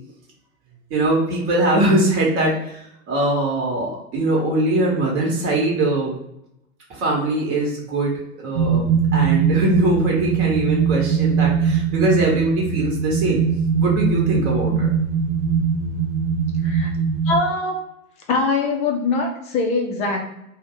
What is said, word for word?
You know, people have said that uh, you know only your mother's side uh, family is good, uh, and nobody can even question that because everybody feels the same. What do you think about it? Uh, I would not say exact.